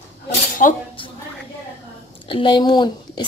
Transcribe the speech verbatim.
هنحط الليمون